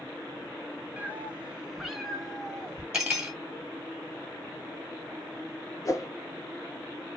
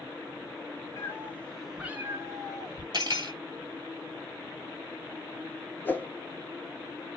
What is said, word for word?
(no speech)